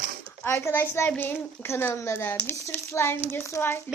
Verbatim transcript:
Arkadaşlar benim kanalımda da bir sürü slime videosu var.